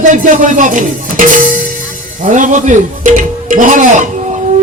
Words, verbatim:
মহারাজ